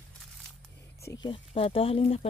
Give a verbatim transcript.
Así que para todas lindas.